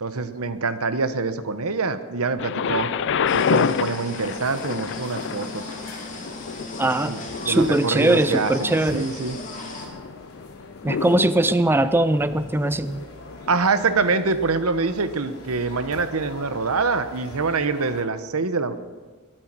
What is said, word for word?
Entonces me encantaría hacer eso con ella. Y ya me platicó una historia muy interesante, me mostró unas fotos. Ah, súper chévere, súper chévere. Sí, sí. Es como si fuese un maratón, una cuestión así. Ajá, exactamente. Por ejemplo, me dice que, que mañana tienen una rodada y se van a ir desde las seis de la